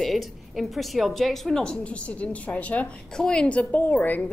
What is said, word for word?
In pretty objects, we're not interested in treasure. Coins are boring.